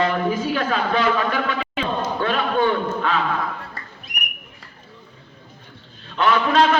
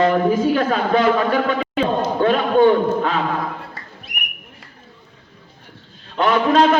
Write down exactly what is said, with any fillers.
Isi ka Sagdol, Under Patino, Gorakhpur. हाँ और पुनः